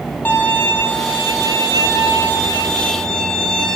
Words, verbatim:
(no speech)